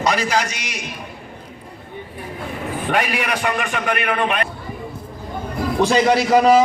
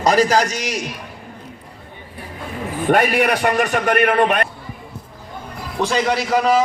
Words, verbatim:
अनिताजीलाई लिएर सङ्घर्ष गरिरहनु भयो। उसै गरिकन